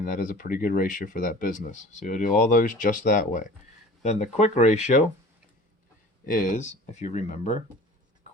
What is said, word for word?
And that is a pretty good ratio for that business. So you'll do all those just that way. Then the quick ratio is, if you remember,